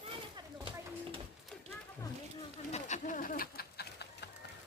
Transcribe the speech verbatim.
ได้เลยค่ะเดี๋ยวหนูไปจุดหน้ากระเป๋าเลยค่ะขนม